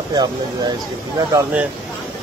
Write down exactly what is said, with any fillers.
आपने जो है इसके बिना डालने